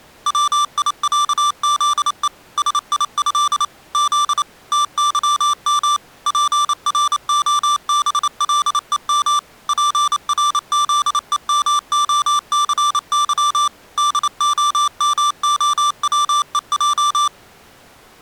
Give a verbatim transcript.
(no speech)